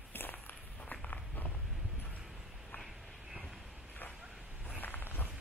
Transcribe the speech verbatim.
(no speech)